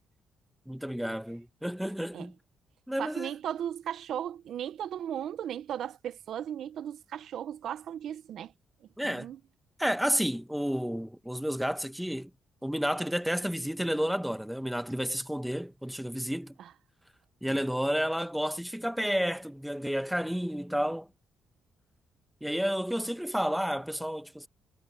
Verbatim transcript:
Muito amigável. É. Não, Só mas que nem é. todos os cachorros, nem todo mundo, nem todas as pessoas e nem todos os cachorros gostam disso, né? É, Então, é assim, o- os meus gatos aqui, o Minato ele detesta a visita e a Eleonora adora, né? O Minato ele vai se esconder quando chega a visita. ah, E a Eleonora, ela gosta de ficar perto, ga- ganhar carinho e tal. E aí é o que eu sempre falo, ah, o pessoal, tipo,